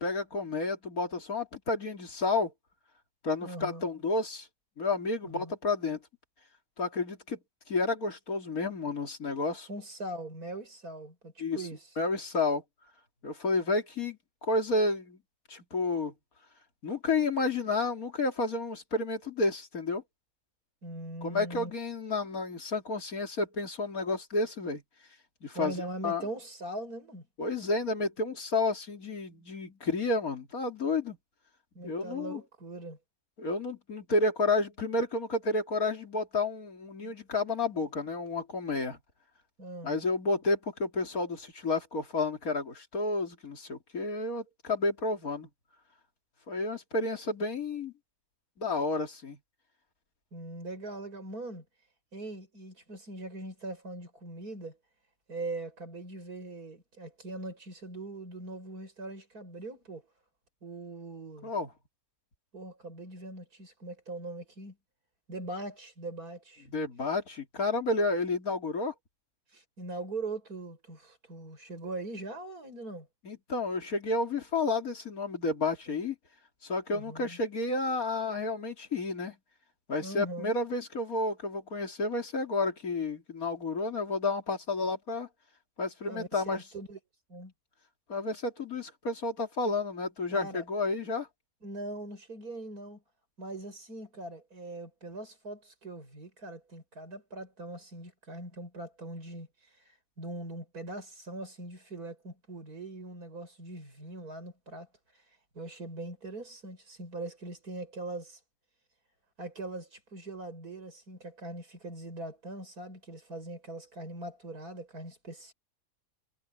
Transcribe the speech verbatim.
pega a colmeia, tu bota só uma pitadinha de sal para não uhum. ficar tão doce. Meu amigo, bota pra dentro. Tu acredita que, que era gostoso mesmo, mano, esse negócio? Com sal, mel e sal. É tipo isso, isso, mel e sal. Eu falei, vai que coisa, tipo... Nunca ia imaginar, nunca ia fazer um experimento desse, entendeu? Hum. Como é que alguém na, na, em sã consciência pensou num negócio desse, velho? De fazer. Ainda uma... meter um sal, né, mano? Pois é, ainda meter um sal assim de, de cria, mano. Tá doido? Muita eu não, loucura. Eu não, não teria coragem. Primeiro que eu nunca teria coragem de botar um, um ninho de caba na boca, né? Uma colmeia. Hum. Mas eu botei porque o pessoal do sítio lá ficou falando que era gostoso, que não sei o que. Eu acabei provando. Foi uma experiência bem da hora, assim. Hum, legal, legal. Mano, hein, e tipo assim, já que a gente tá falando de comida, é, acabei de ver aqui a notícia do, do novo restaurante que abriu, pô. O... Qual? Porra, acabei de ver a notícia, como é que tá o nome aqui? Debate, Debate. Debate? Caramba, ele, ele inaugurou? Inaugurou, tu, tu, tu chegou aí já ou ainda não? Então, eu cheguei a ouvir falar desse nome Debate aí, só que eu uhum. nunca cheguei a, a realmente ir, né? Vai ser uhum. a primeira vez que eu vou, que eu vou conhecer, vai ser agora que, que inaugurou, né? Eu vou dar uma passada lá pra, pra experimentar, pra mas... É tudo isso, né? Pra ver se é tudo isso que o pessoal tá falando, né? Tu já cara, chegou aí, já? Não, não cheguei aí, não. Mas assim, cara, é, pelas fotos que eu vi, cara, tem cada pratão assim de carne, tem um pratão de, de, um, de um pedação assim de filé com purê e um negócio de vinho lá no prato. Eu achei bem interessante, assim, parece que eles têm aquelas, aquelas tipo geladeiras assim que a carne fica desidratando, sabe? Que eles fazem aquelas carnes maturadas, carne especial.